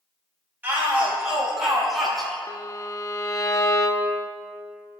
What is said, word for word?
(no speech)